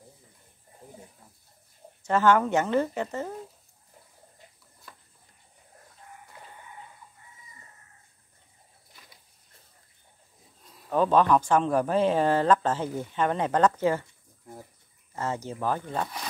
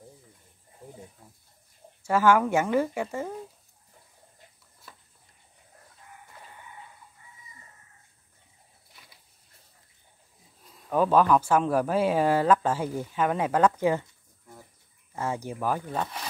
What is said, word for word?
Tưới được không? Sao không dẫn nước ra tưới? Ủa bỏ hộp xong rồi mới lắp lại hay gì? Hai bánh này bà lắp chưa? À vừa bỏ vừa lắp.